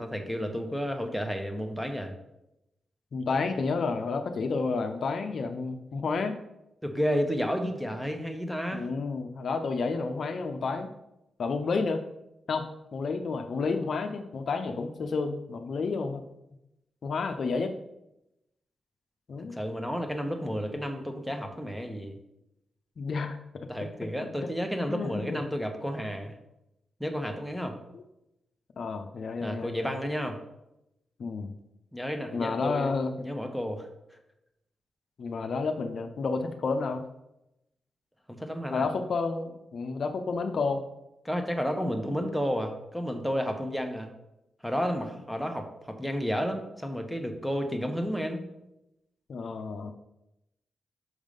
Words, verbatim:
Sao thầy kêu là tôi có hỗ trợ thầy môn toán nha? Môn toán tôi nhớ là hồi đó có chỉ tôi là môn toán với là môn, môn hóa. Tôi ghê vậy, tôi giỏi với trời, hay với ta. Ừ, hồi đó tôi giỏi với là môn hóa, môn toán và môn lý nữa. Không, môn lý đúng rồi, môn lý môn hóa chứ môn toán thì cũng sương sương, mà môn lý môn, môn hóa là tôi giỏi nhất. Thật sự mà nói là cái năm lớp mười là cái năm tôi cũng chả học cái mẹ gì. Tại thì á, tôi chỉ nhớ cái năm lớp mười là cái năm tôi gặp cô Hà. Nhớ cô Hà Tuấn Ngắn không? Ờ, dạ, dạ, à, cô dạy văn đó nhớ không? Ừ. Nhớ nè, nhớ, đó... nhớ mỗi cô. Nhưng mà đó lớp mình cũng đâu có thích cô lắm đâu. Không thích lắm hả? Đó Phúc có, đó Phúc có mến cô. Có chắc hồi đó có mình tôi mến cô à, có mình tôi là học môn văn à. Hồi đó hồi đó học học văn dở lắm, xong rồi cái được cô truyền cảm hứng mà anh. Ờ.